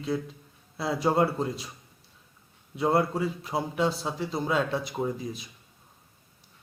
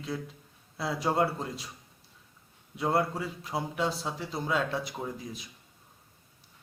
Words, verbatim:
Certificate হ্যাঁ জোগাড় করেছো, জোগাড় করে ফর্মটার সাথে তোমরা অ্যাটাচ করে দিয়েছো।